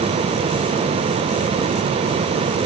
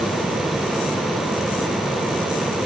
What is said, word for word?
(no speech)